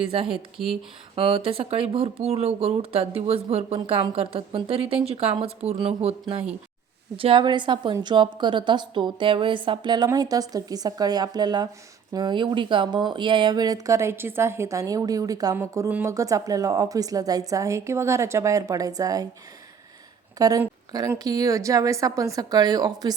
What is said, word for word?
आहेत की ते सकाळी भरपूर लवकर उठतात, दिवसभर पण काम करतात, पण तरी त्यांची कामच पूर्ण होत नाही. ज्या वेळेस आपण जॉब करत असतो त्यावेळेस आपल्याला माहीत असतं की सकाळी आपल्याला एवढी कामं या या वेळेत करायचीच आहेत आणि एवढी एवढी कामं करून मगच आपल्याला ऑफिसला जायचं आहे किंवा घराच्या बाहेर पडायचं आहे. कारण कारण की ज्यावेळेस आपण सकाळी ऑफिस